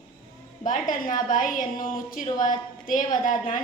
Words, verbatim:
ಬಾಲ್ಟನ್ನ ಬಾಯಿಯನ್ನು ಮುಚ್ಚಿರುವ ತೇವದ